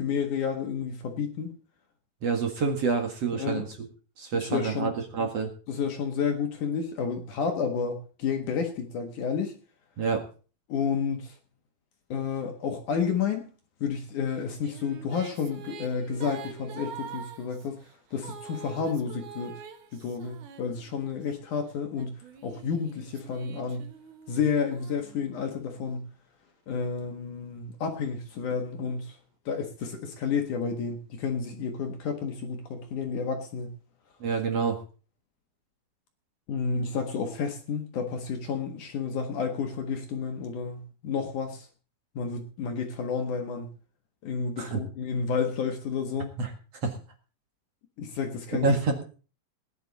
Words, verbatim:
für mehrere Jahre irgendwie verbieten. Ja, so fünf Jahre Führerscheinentzug. Ja. Das wäre schon das wär eine schon, harte Strafe. Das wäre schon sehr gut, finde ich. Aber hart, aber berechtigt, sage ich ehrlich. Ja. Und äh, auch allgemein würde ich äh, es nicht so, du hast schon äh, gesagt, ich fand es echt gut, wie du es gesagt hast, dass es zu verharmlosigt wird, die Droge. Weil es ist schon eine recht harte und auch Jugendliche fangen an, sehr im sehr frühen Alter davon ähm, abhängig zu werden und da ist, das eskaliert ja bei denen. Die können sich ihr Körper nicht so gut kontrollieren wie Erwachsene. Ja, genau. Ich sag so auf Festen, da passiert schon schlimme Sachen, Alkoholvergiftungen oder noch was. Man wird, man geht verloren, weil man irgendwo betrunken in den Wald läuft oder so. Ich sag, das kann ich.